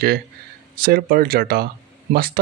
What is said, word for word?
के सिर पर जटा मस्तक